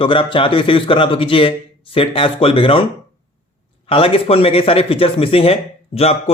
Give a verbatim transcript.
तो अगर आप चाहते हो इसे यूज करना तो कीजिए सेट एज कोल बैकग्राउंड। हालांकि इस फोन में कई सारे फीचर्स मिसिंग है जो आपको